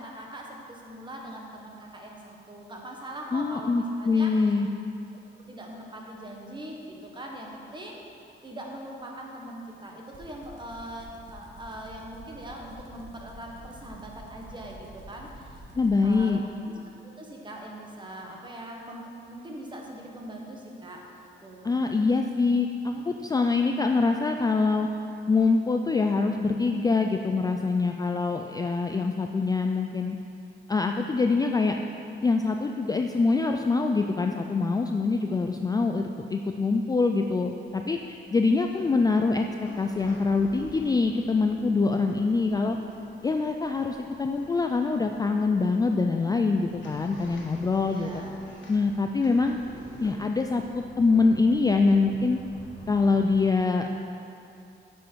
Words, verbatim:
kakak seperti semula dengan teman kakak yang satu. Nggak masalah kok kalau misalnya tidak menepati janji gitu kan. Yang penting tidak melupakan teman kita. Itu tuh yang uh, uh, yang mungkin ya untuk mempererat persahabatan aja gitu kan. Oh, baik. Uh, itu sih Kak yang bisa apa ya mungkin bisa sedikit membantu sih Kak. Tuh. Ah iya sih. Aku tuh selama ini Kak ngerasa kalau ngumpul tuh ya harus bertiga gitu ngerasanya. Kalau ya yang satunya mungkin uh, aku tuh jadinya kayak yang satu juga eh, semuanya harus mau gitu kan, satu mau semuanya juga harus mau ikut, ikut ngumpul gitu. Tapi jadinya aku menaruh ekspektasi yang terlalu tinggi nih ke temanku dua orang ini kalau ya mereka harus ikutan ngumpul lah karena udah kangen banget dan lain-lain gitu kan, pengen ngobrol gitu. Nah tapi memang ya ada satu temen ini ya yang mungkin kalau dia